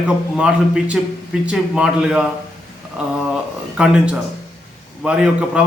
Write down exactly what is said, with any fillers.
మాటలు పిచ్చి పిచ్చి మాటలుగా ఖండించారు. వారి యొక్క